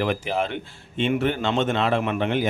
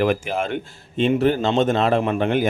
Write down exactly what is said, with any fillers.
இருபத்தி ஆறு இன்று நமது நாடக மன்றங்கள்